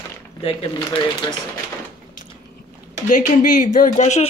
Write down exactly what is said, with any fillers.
They can be very aggressive. They can be very aggressive?